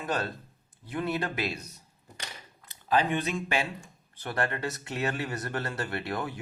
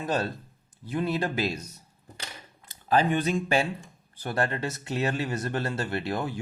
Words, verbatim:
triangle, you need a base. I'm using pen so that it is clearly visible in the video.